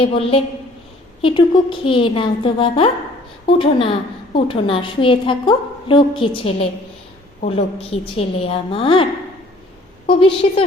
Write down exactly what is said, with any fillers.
বললে, এটুকু খেয়ে নাও তো বাবা, উঠো না উঠো না, শুয়ে থাকো লক্ষ্মী ছেলে। ও লক্ষ্মী ছেলে আমার। কবিশ্রী তো